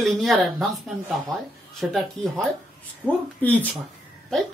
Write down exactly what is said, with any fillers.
Linear অ্যাডভান্সমেন্টটা হয় সেটা কি হয়, স্ক্রুর পিচ হয়।